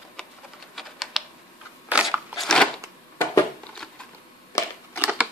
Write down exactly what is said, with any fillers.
(no speech)